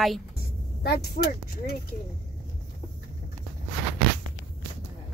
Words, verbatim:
Bye. That's for drinking.